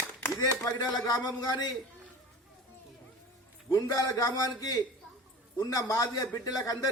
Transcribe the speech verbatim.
ఇదే పగిడాల గ్రామం గాని గుండాల గ్రామానికి ఉన్న మాదిగ బిడ్డలకు అందరికీ